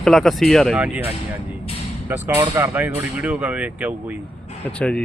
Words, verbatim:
ਇੱਕ ਲੱਖ ਅੱਸੀ ਹਜ਼ਾਰ ਹੈ। ਹਾਂਜੀ ਹਾਂਜੀ ਹਾਂਜੀ ਡਿਸਕਾਊਂਟ ਕਰਦਾ ਜੀ, ਥੋੜੀ ਵੀਡੀਓ ਕਾ ਵੇਖ ਕੇ ਆਊ ਕੋਈ। ਅੱਛਾ ਜੀ।